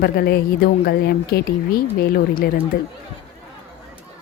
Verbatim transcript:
நண்பர்களே, இது உங்கள் எம் கே டிவி வேலூரிலிருந்து.